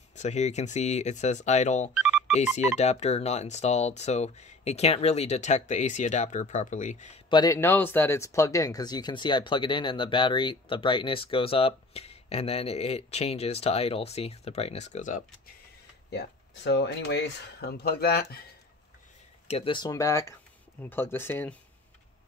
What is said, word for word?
So here you can see it says idle, A C adapter not installed, so it can't really detect the A C adapter properly. But it knows that it's plugged in, because you can see I plug it in and the battery, the brightness goes up, and then it changes to idle. See, the brightness goes up. Yeah, so anyways, unplug that, get this one back, and plug this in.